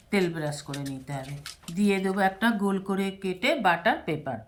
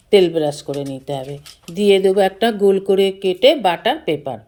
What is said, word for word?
তেল ব্রাশ করে নিতে হবে। দিয়ে দেবো একটা গোল করে কেটে বাটার পেপার।